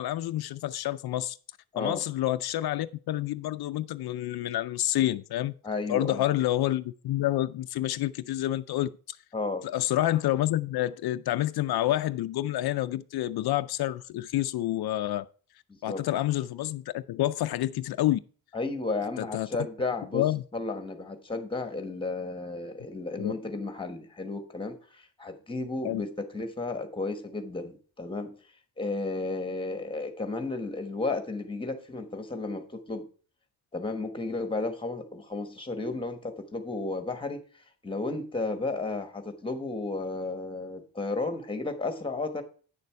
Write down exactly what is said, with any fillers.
امازون مش هتنفع تشتغل في مصر. اه. فمصر لو هتشتغل عليها محتاج تجيب برضه منتج من من من الصين، فاهم؟ برضه ايوه. حوار اللي هو ال- في مشاكل كتير زي ما انت قلت. اه. لا الصراحه انت لو مثلا اتعاملت مع واحد بالجمله هنا وجبت بضاعه بسعر رخيص و وحطيتها بالظبط. على امازون في مصر، انت أنت هتوفر حاجات كتير قوي. ايوه يا انت عم، أنت هتوفر. هتشجع. بص، اه. صلى على النبي، هتشجع ال- ال- المنتج المحلي. حلو الكلام. هتجيبه بتكلفة كويسة جدا. تمام. آه كمان ال- الوقت اللي بيجي لك فيه، ما انت مثلا لما بتطلب، تمام، ممكن يجي لك بعدها ب خمستاشر يوم لو انت هتطلبه بحري. لو انت بقى هتطلبه آه، طيران، هيجي لك اسرع. اه